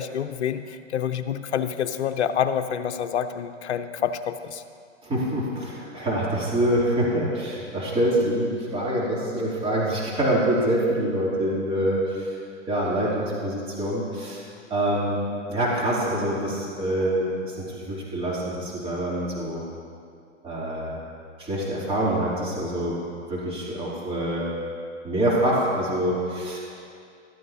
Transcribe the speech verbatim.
irgendwen, der wirklich 'ne gute Qualifikation hat, der Ahnung hat von dem, was er sagt und kein Quatschkopf ist. Ja, das, äh da stellst du irgendwie die Frage, das, äh, fragen sich garantiert sehr viele Leute in, äh, ja, Leitungspositionen. Ähm, ja, krass, also das, äh, ist natürlich wirklich belastend, dass du da dann so, äh, schlechte Erfahrungen hattest, also wirklich auch, äh, mehrfach. Also